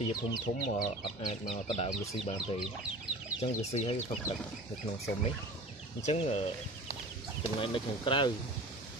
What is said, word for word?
Bây giờ thùng thúng mà ạt mà ta đạo vi xi bàn thì chẳng vi xi hay không đặt một nòng sông đấy chẳng ở trong này nó còn cao